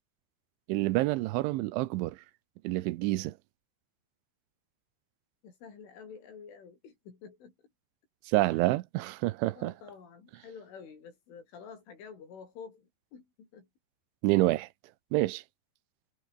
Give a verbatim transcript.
اللي بنى الهرم الأكبر اللي في الجيزة. ده سهل أوي، أوي، أوي. سهلة. آه طبعًا، حلو أوي، بس خلاص هاجاوبه، هو خوفو. اتنين واحد ماشي.